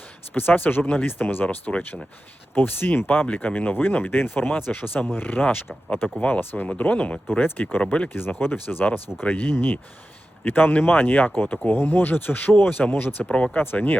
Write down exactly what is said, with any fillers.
списався з журналістами зараз з Туреччини. По всім паблікам і новинам йде інформація, що саме Рашка атакувала своїми дронами турецький корабель, який знаходився зараз в Україні. І там нема ніякого такого, може це щось, а може це провокація. Ні,